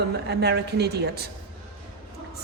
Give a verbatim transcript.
American Idiot.